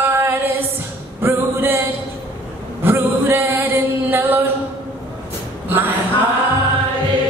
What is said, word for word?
heart is rooted, rooted in the Lord. My heart is